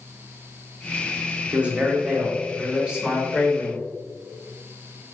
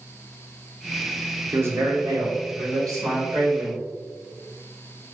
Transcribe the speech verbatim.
She was very pale, her lips smiled very little.